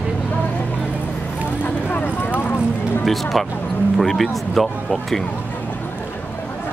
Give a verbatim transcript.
This park prohibits dog walking.